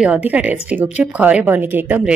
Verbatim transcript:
ଅଧିका tasty गुपचुप घरे बनिकी एकदम